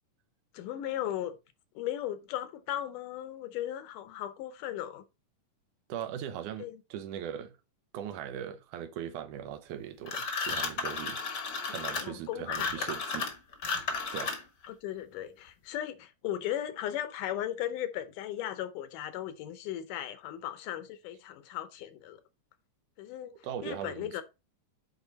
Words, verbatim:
怎么没有没有抓不到吗？我觉得好好过分哦。对啊，而且好像对，就是那个公海的它的规范没有到特别多，所以他们就是很难就哦，是对他们去公海哦。限制，对啊，哦，对对对，所以我觉得好像台湾跟日本在亚洲国家都已经是在环保上是非常超前的了。可是对啊，我觉日得他们已经是本那个